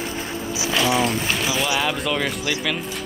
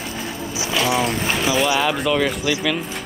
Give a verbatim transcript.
Um, my little Ab's over here sleeping.